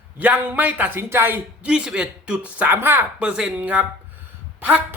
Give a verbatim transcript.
ยังไม่ตัดสินใจ ยี่สิบเอ็ดจุดสามห้าเปอร์เซ็นต์ ครับพรรค